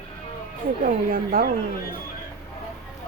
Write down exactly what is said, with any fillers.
Cái con gần đó